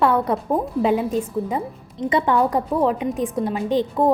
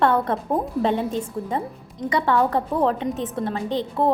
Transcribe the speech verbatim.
పావు కప్పు బెల్లం తీసుకుందాం. ఇంకా పావు కప్పు వాటర్ని తీసుకుందామండి. ఎక్కువ